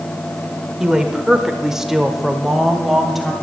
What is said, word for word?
He lay perfectly still for a long, long time.